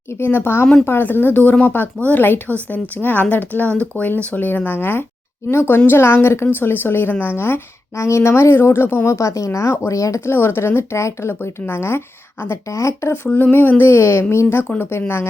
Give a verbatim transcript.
இப்போ இந்த பாம்பன் பாலத்துலேருந்து தூரமாக பார்க்கும்போது ஒரு லைட் ஹவுஸ் தெரிஞ்சுங்க. அந்த இடத்துல வந்து கோயில்னு சொல்லியிருந்தாங்க. இன்னும் கொஞ்சம் லாங் இருக்குன்னு சொல்லி சொல்லியிருந்தாங்க. நாங்கள் இந்த மாதிரி ரோட்டில் போகும்போது பார்த்தீங்கன்னா ஒரு இடத்துல ஒருத்தர் வந்து டிராக்டரில் போயிட்டு இருந்தாங்க. அந்த டிராக்டர் ஃபுல்லுமே வந்து மீன் தான் கொண்டு போயிருந்தாங்க.